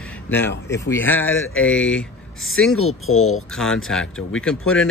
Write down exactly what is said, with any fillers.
Now, if we had a single pole contactor, we can put in